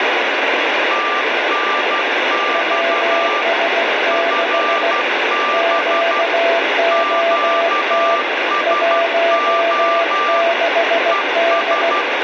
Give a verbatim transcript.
(no speech)